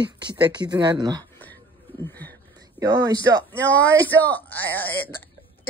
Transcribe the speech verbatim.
来た傷があるの。よいしょ、よいしょ。